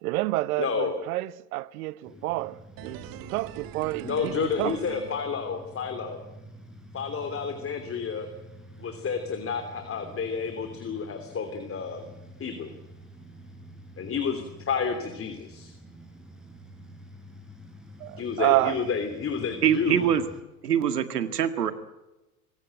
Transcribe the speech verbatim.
Remember that when No, Christ appeared to Paul, he talked to Paul in no, Hebrew Judah. He tongue. said Philo, Philo, Philo of Alexandria was said to not uh, be able to have spoken uh, Hebrew, and he was prior to Jesus. He was a he Uh, was a he was a He he Jew. was he was a contemporary.